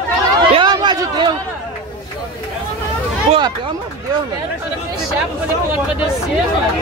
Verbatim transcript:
Pelo amor de Deus. Pô, pelo amor de Deus, mano. Deixa eu fechar, pra poder descer, mano.